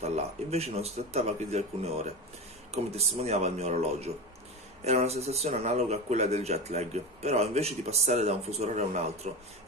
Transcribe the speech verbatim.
là, invece non si trattava che di alcune ore, come testimoniava il mio orologio. Era una sensazione analoga a quella del jet lag, però invece di passare da un fuso orario a un altro,